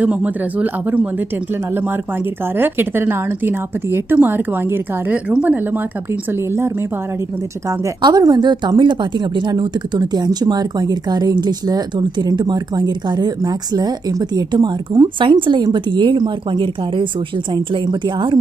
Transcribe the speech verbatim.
முகமது ரசூல் அவரும் வந்து டென்த்ல நல்ல மார்க் வாங்கியிருக்காரு. கிட்டத்தட்ட நானூத்தி நாற்பத்தி எட்டு மார்க் வாங்கியிருக்காரு. ரொம்ப நல்ல மார்க் அப்படின்னு சொல்லி எல்லாருமே பாராட்டிட்டு வந்துட்டு இருக்காங்க. அவர் வந்து தமிழ்ல பாத்தீங்க அப்படின்னா நூத்துக்கு தொண்ணூத்தி அஞ்சு மார்க் வாங்கியிருக்காரு. இங்கிலீஷ்ல தொண்ணூத்தி ரெண்டு மார்க் வாங்கியிருக்காரு. மேக்ஸ்ல எண்பத்தி எட்டு மார்க்கும், சயின்ஸ்ல எண்பத்தி ஏழு மார்க் வாங்கியிருக்காரு. சோசியல் சயின்ஸ்ல எண்பத்தி ஆறு